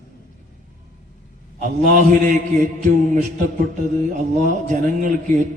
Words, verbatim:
അള്ളാഹുവിലേക്ക് ഏറ്റവും ഇഷ്ടപ്പെട്ടത്, അള്ളാഹ് ജനങ്ങൾക്ക്